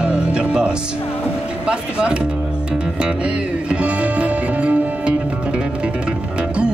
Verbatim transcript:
Der Bass. Bass, Bass.